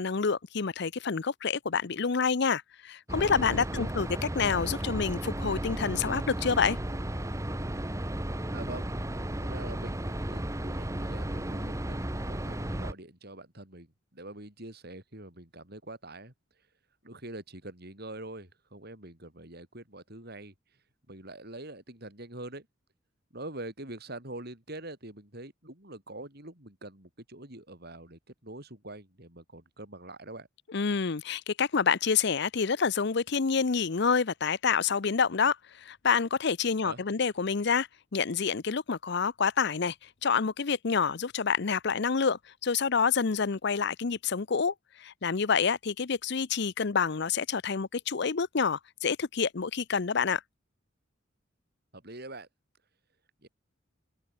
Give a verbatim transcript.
năng lượng khi mà thấy cái phần gốc rễ của bạn bị lung lay nha. Không biết là bạn đã từng thử cái cách nào giúp cho mình phục hồi tinh thần sau áp lực chưa vậy? À, vâng, thực ra là mình thì mình nghĩ là mình mình gọi điện cho bản thân mình để mà mình chia sẻ khi mà mình cảm thấy quá tải á. Đôi khi là chỉ cần nghỉ ngơi thôi, không ép mình cần phải giải quyết mọi thứ ngay, mình lại lấy lại tinh thần nhanh hơn đấy. Nói về cái việc san hô liên kết ấy, thì mình thấy đúng là có những lúc mình cần một cái chỗ dựa vào để kết nối xung quanh để mà còn cân bằng lại đó bạn. Ừm, cái cách mà bạn chia sẻ á thì rất là giống với thiên nhiên nghỉ ngơi và tái tạo sau biến động đó. Bạn có thể chia nhỏ Hả? cái vấn đề của mình ra, nhận diện cái lúc mà có quá tải này, chọn một cái việc nhỏ giúp cho bạn nạp lại năng lượng, rồi sau đó dần dần quay lại cái nhịp sống cũ. Làm như vậy á thì cái việc duy trì cân bằng nó sẽ trở thành một cái chuỗi bước nhỏ, dễ thực hiện mỗi khi cần đó bạn ạ. Hợp lý đấy bạn.